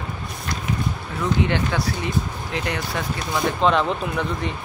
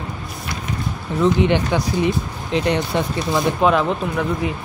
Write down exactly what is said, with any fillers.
রোগীর একটা স্লিপ, এটাই হচ্ছে আজকে তোমাদের পড়াবো। তোমরা যদি